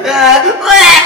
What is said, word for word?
(no speech)